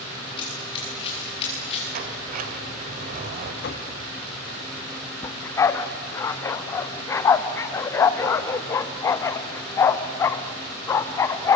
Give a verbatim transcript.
(no speech)